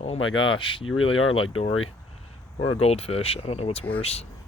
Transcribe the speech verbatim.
Oh my gosh, you really are like Dory. Or a goldfish. I don't know what's worse.